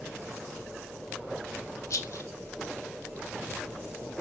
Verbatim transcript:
(no speech)